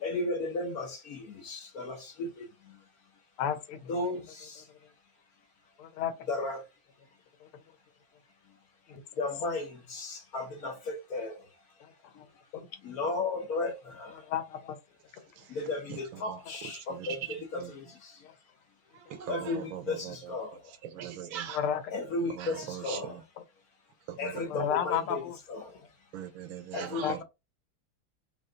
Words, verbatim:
Anyway, the numbers is that are sleeping. Those that are their minds have been affected. Lord, right now, let there be the touch of angelic activities. Every weakness is gone. Every weakness is gone. Every double-minded is gone. Every